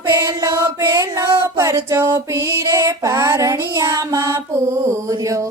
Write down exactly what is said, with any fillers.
પેલો પેલો પરચો પીરે પારણિયામાં પૂર્યો।